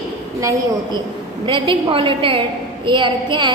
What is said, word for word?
नहीं होती. Breathing polluted air can